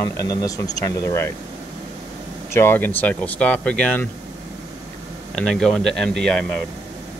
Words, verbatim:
and then this one's turned to the right. Jog and cycle stop again, and then go into M D I mode.